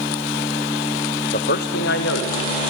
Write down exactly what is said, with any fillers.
The first thing I noticed